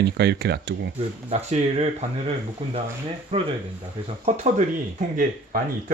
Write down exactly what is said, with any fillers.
그러니까 이렇게 놔두고 그 낚시를 바늘을 묶은 다음에 풀어줘야 된다. 그래서 커터들이 그런 게 많이 있더라고요.